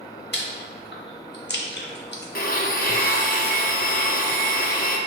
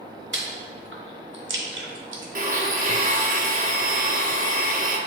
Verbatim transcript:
(no speech)